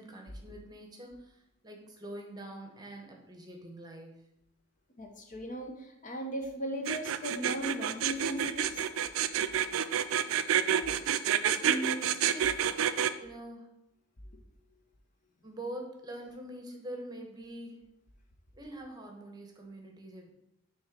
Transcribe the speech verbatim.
connection with nature, like slowing down and appreciating life. That's true, you know. And if villagers could learn one thing from cities, You know, both learn from each other, maybe we'll have harmonious communities